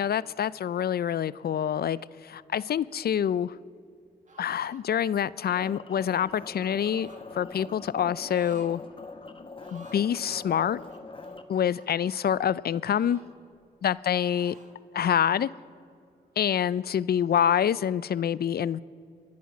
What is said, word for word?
No, that's that's really, really cool. Like, I think too, during that time was an opportunity for people to also be smart with any sort of income that they had and to be wise and to maybe in,